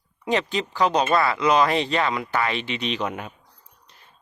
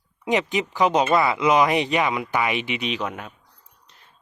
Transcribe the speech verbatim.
เงียบกิ๊บเขาบอกว่ารอให้หญ้ามันตายดีๆก่อนนะครับ